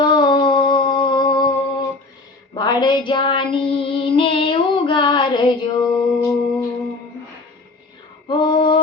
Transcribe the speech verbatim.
બાળ જાનીને ઉગારજો. ઓ